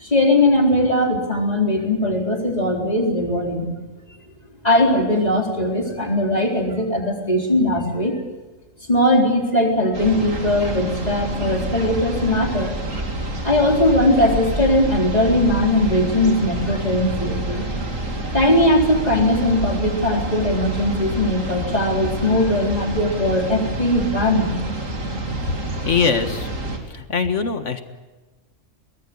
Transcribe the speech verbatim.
Sharing an umbrella with someone waiting for a bus is always rewarding. I helped a lost tourist find the right exit at the station last week. Small deeds like helping people with steps or escalators matter. I also once assisted an elderly man in reaching his metro train safely. Tiny acts of kindness in public transport emergencies make our travel smoother and happier for everyone. Yes, and you know,